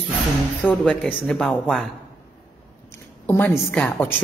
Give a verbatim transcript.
field workers ne ba wo a o man is car